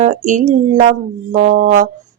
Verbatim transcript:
illallah.